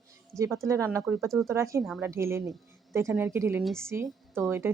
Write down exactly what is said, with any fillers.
যে পাতিলে রান্না করি পাতিল তো রাখি না, আমরা ঢেলে নিই। তো এখানে আর কি ঢেলে নিচ্ছি। তো এটা